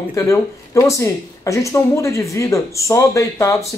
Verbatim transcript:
entendeu? Então assim, a gente não muda de vida só deitado, se